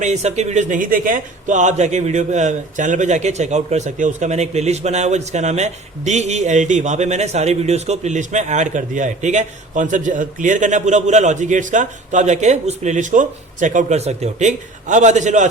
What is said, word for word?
इन सबके वीडियोस नहीं देखे हैं तो आप जाके वीडियो चैनल पे जाके चेकआउट कर सकते हो। उसका मैंने एक प्लेलिस्ट बनाया हुआ जिसका नाम है डी ई एल टी, वहां पे मैंने सारे वीडियोस को प्लेलिस्ट में ऐड कर दिया है। ठीक है, कॉन्सेप्ट क्लियर करना पूरा पूरा लॉजिक गेट्स का, तो आप जाके उस प्लेलिस्ट को चेकआउट कर सकते हो। ठीक, अब आते चलो